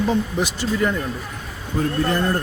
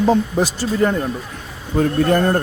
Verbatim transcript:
അപ്പം ബെസ്റ്റ് ബിരിയാണി കണ്ടു. ഒരു ബിരിയാണിയുടെ